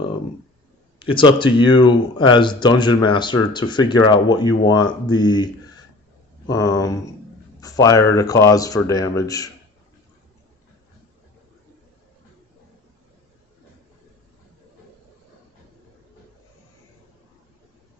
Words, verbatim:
um, it's up to you as Dungeon Master to figure out what you want the um, fire to cause for damage.